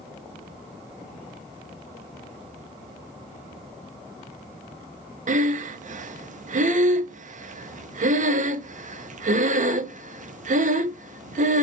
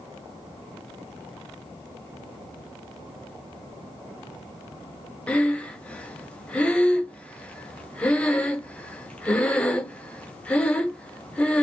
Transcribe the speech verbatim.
(no speech)